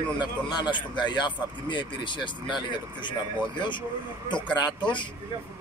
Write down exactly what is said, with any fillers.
από τον Άννα στον Καϊάφα, από τη μία υπηρεσία στην άλλη για το ποιος είναι αρμόδιος. Το κράτος